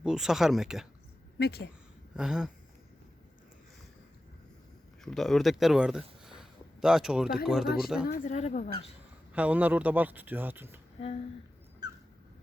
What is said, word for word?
Bu Sakar Meke. Meke. Aha. Şurada ördekler vardı. Daha çok ördek Bahane vardı burada. Nadir araba var. Ha onlar orada balık tutuyor hatun. Ha.